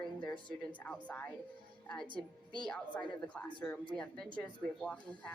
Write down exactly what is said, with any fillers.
bring their students outside uh, to be outside of the classroom. We have benches, we have walking paths.